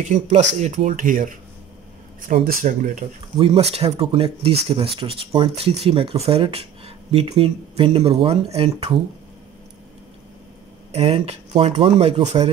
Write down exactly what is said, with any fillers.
taking plus eight volt here from this regulator. We must have to connect these capacitors zero point three three microfarad between pin number one and two and zero point one microfarad